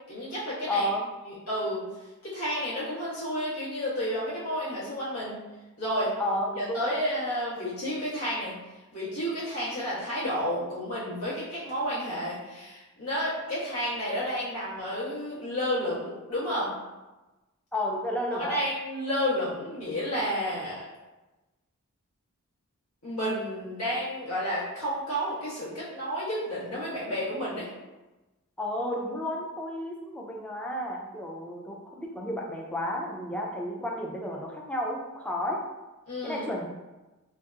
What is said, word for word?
Kiểu như, chắc là cái này Ờ. ừ, cái thang này nó cũng hên xui, kiểu như là, tùy vào mấy cái mối quan hệ xung quanh mình. Rồi, Ờ, giờ đúng. tới, ơ, vị trí của cái thang này, vị trí của cái thang sẽ là thái độ của mình với cái các mối quan hệ. Nó cái thang này nó đang nằm ở lơ lửng, đúng hông? Ờ, đúng rồi, lơ lửng Nó á. đang lơ lửng nghĩa là mình đang, gọi là, không có một cái sự kết nối nhất định đối với bạn bè của mình ấy. Ờ, đúng luôn, tôi cũng một mình à, kiểu, tôi cũng không thích có nhiều bạn bè quá, bởi vì á thấy quan điểm bây giờ nó khác nhau ấy, cũng khó ấy. Cái này Ừm. chuẩn.